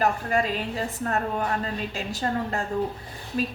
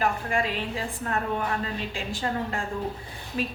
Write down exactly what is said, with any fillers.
Doctor గారు ఏం చేస్తున్నారు అనే టెన్షన్ ఉండదు. మీకు